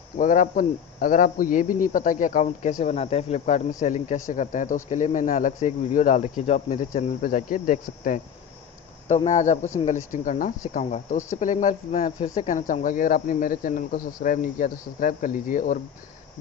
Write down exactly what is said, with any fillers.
तो अगर आपको अगर आपको ये भी नहीं पता कि अकाउंट कैसे बनाते हैं, फ्लिपकार्ट में सेलिंग कैसे करते हैं, तो उसके लिए मैंने अलग से एक वीडियो डाल रखी है जो आप मेरे चैनल पे जाके देख सकते हैं। तो मैं आज आपको सिंगल लिस्टिंग करना सिखाऊंगा। तो उससे पहले एक बार मैं फिर से कहना चाहूँगा कि अगर आपने मेरे चैनल को सब्सक्राइब नहीं किया तो सब्सक्राइब कर लीजिए और